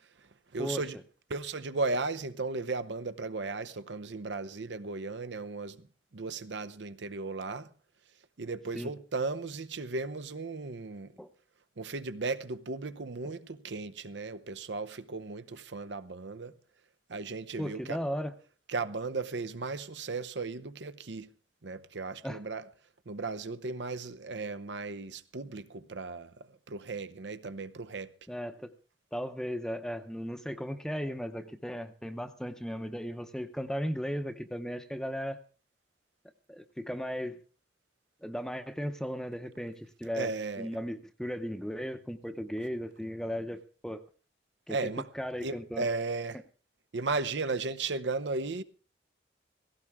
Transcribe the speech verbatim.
Eu sou, de, eu sou de Goiás, então levei a banda para Goiás, tocamos em Brasília, Goiânia, umas duas cidades do interior lá. E depois Sim. voltamos e tivemos um, um feedback do público muito quente, né? O pessoal ficou muito fã da banda. A gente Pô, viu que, que, da hora. A, que a banda fez mais sucesso aí do que aqui, né? Porque eu acho que no, Bra no Brasil tem mais, é, mais público para o reggae, né? E também para o rap. É, talvez. É, é, não sei como que é aí, mas aqui tem, tem bastante mesmo. E vocês cantaram em inglês aqui também. Acho que a galera fica mais... dá mais atenção, né, de repente, se tiver é... uma mistura de inglês com português, assim, a galera já, pô, que é, tem cara aí cantando. É... Imagina, a gente chegando aí,